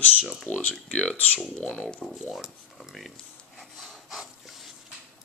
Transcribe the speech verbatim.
as simple as it gets, so one over one. I mean,